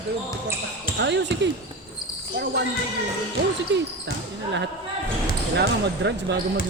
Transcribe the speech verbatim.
Ayaw, sige. Para one day yun. Oo, sige. Tangin na lahat. Kailangan mag-drugs bago mag